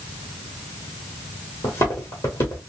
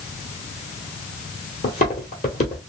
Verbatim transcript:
(no speech)